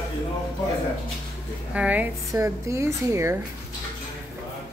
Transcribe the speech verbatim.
All right, so these here